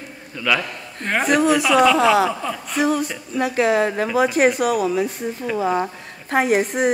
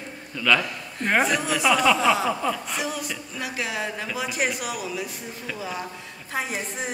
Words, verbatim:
来。师父说哈，师父那个仁波切说我们师父啊，他也是。